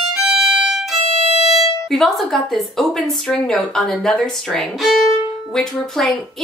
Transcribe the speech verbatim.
We've also got this open string note on another string, which we're playing